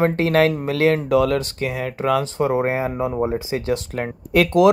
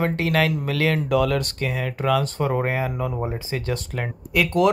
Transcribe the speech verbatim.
उन्यासी million dollars के हैं ट्रांसफर हो रहे हैं अननोन वॉलेट से जस्ट लैंड। एक और